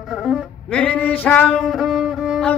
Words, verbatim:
为你唱。